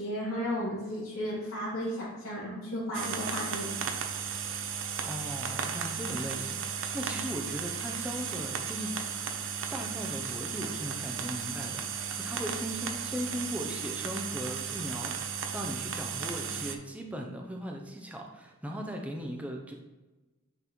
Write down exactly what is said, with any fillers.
然后让我们自己去发挥想象，然后去画一个画面。哦，像这种类型，那其实我觉得他教的就是大概的逻辑我是能感觉明白的，就他会先先先通过写生和素描，让你去掌握一些基本的绘画的技巧，然后再给你一个就